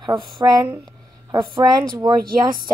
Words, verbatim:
her friend, her friends were just